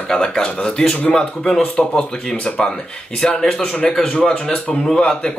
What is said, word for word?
така да кажат. За тие што ги имаат купено сто проценти ќе им се падне. И сега нешто што нека жуваат, што не спомнуваате,